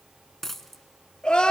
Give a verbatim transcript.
(no speech)